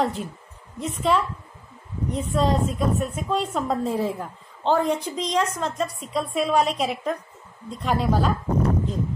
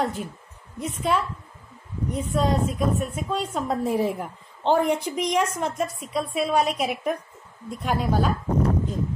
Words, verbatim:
Gene, जिसका इस sickle cell से कोई संबंध नहीं रहेगा। और एच बी एस मतलब सिकल सेल वाले कैरेक्टर दिखाने वाला जीन।